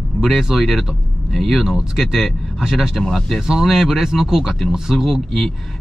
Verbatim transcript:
ブレースを入れるというのをつけて走らせてもらって、そのね、ブレースの効果っていうのもすごい